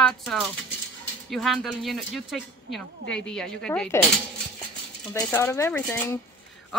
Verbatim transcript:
So you handle, you know, you take, you know, the idea. You get Perfect. the idea. Well, they thought of everything.